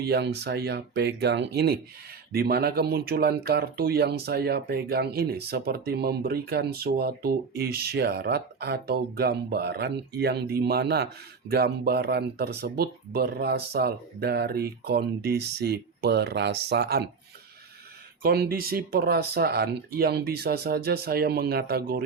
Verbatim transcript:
yang saya pegang ini. Di mana kemunculan kartu yang saya pegang ini seperti memberikan suatu isyarat atau gambaran yang dimana gambaran tersebut berasal dari kondisi perasaan. Kondisi perasaan yang bisa saja saya mengategorikan